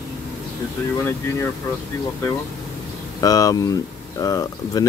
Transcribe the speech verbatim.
Okay, so you want a junior frosty, what flavor? Um, uh, vanilla.